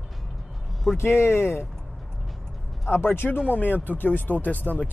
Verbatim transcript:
Porque a partir do momento que eu estou testando aqui